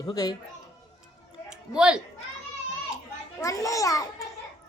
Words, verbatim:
શું કહી બોલ મને યાર